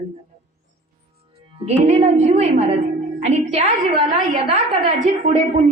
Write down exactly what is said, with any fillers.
गेलेला जीव आहे महाराज, आणि त्या जीवाला यदा कदाचित पुढे पुण्य